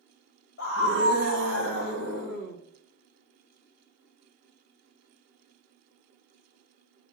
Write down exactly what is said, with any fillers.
(no speech)